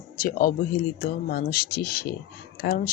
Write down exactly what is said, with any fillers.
যে অবহেলিত মানুষটি সে, কারণ